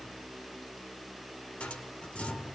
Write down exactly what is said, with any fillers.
(no speech)